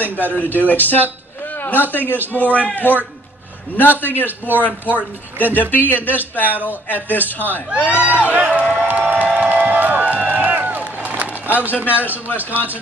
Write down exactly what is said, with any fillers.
nothing better to do, except nothing is more important. Nothing is more important than to be in this battle at this time. I was in Madison, Wisconsin.